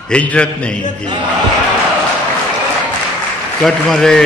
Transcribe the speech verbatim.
हिजरत नहीं थी। कट मरे